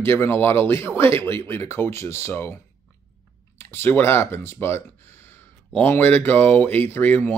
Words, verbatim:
given a lot of leeway lately to coaches, so see what happens. But long way to go, eight three and one.